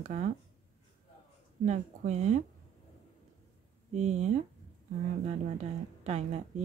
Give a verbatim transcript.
ကနှစ်ခွင်ပြီးရင်ဒါလိုတိုင်တိုင်လိုက်